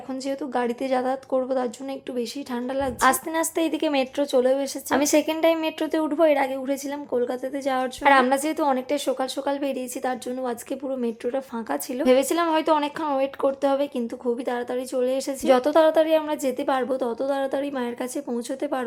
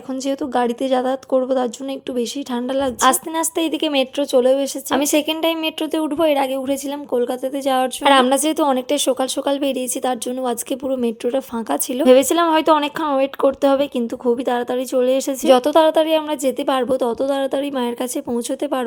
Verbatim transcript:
এখন যেহেতু গাড়িতে যাতায়াত করবো তার জন্য একটু বেশি ঠান্ডা লাগছে। আস্তে আস্তে এদিকে মেট্রো চলেও এসেছে। আমি সেকেন্ড টাইম মেট্রোতে উঠবো, এর আগে উঠেছিলাম কলকাতাতে যাওয়ার জন্য। আর আমরা যেহেতু অনেকটাই সকাল সকাল বেরিয়েছি তার জন্য আজকে পুরো মেট্রোটা ফাঁকা ছিল। ভেবেছিলাম হয়তো অনেকক্ষণ ওয়েট করতে হবে, কিন্তু খুবই তাড়াতাড়ি চলে এসেছে। যত তাড়াতাড়ি আমরা যেতে পারবো তত তাড়াতাড়ি মায়ের কাছে পৌঁছতে পারবো।